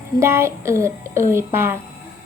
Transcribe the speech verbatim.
ได้เอิดเอ่ยปาก